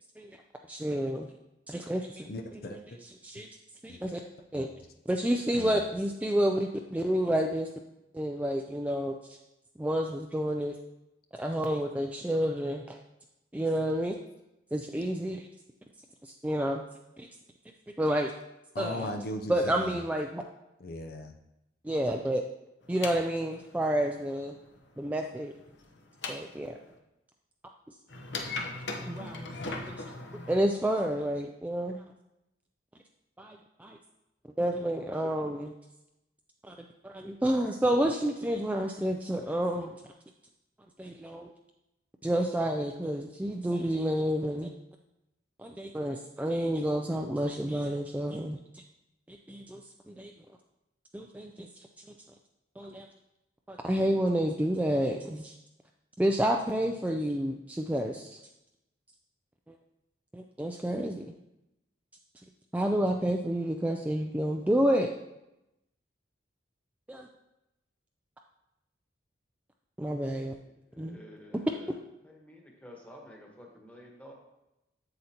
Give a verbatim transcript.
Mm, that's interesting. That's interesting. But you see what you see what we could do, like this, and like you know, ones was doing it at home with their children. You know what I mean? It's easy, you know. But like, uh, but I mean, like, yeah, yeah. But you know what I mean, as far as the the method. So, yeah. And it's fun, like you know, definitely. Um, so what you think when I said to um Josiah, because he do be living, but I ain't gonna talk much about it. So I hate when they do that. Bitch, I pay for you to cuss. That's crazy. How do I pay for you to cuss and you don't do it? My bad.